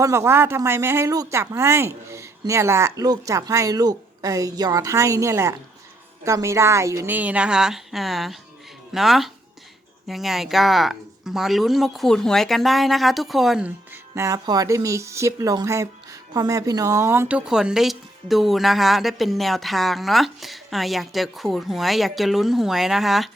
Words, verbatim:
คนบอกว่าทำไมไม่ให้ลูกจับให้เนี่ยแหละลูกจับให้ลูกเอ่ยหยอดให้เนี่ยแหละก็ไม่ได้อยู่นี่นะคะอ่าเนาะยังไงก็มาลุ้นมาขูดหวยกันได้นะคะทุกคนนะพอได้มีคลิปลงให้พ่อแม่พี่น้องทุกคนได้ดูนะคะได้เป็นแนวทางเนาะอ่าอยากจะขูดหวยอยากจะลุ้นหวยนะคะ